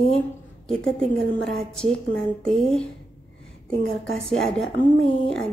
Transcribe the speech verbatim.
Ini kita tinggal meracik, nanti tinggal kasih ada emi, ada